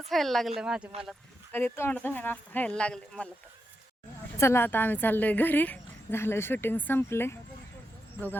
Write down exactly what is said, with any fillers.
खायला लागले माझे मला कधी तोंड धुणं असं खायला लागले मला तर. चला आता आम्ही चाललोय घरी. झालं शूटिंग संपले. बघा